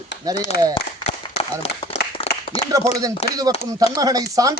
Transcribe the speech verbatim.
நிறைய இன்ற பொழுதின் பெரிதுவக்கும் தன்மகனை சான்ற